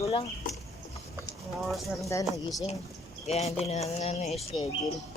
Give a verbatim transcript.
lang. Ang oras na rin tayo nagising. Kaya hindi na namin na-schedule.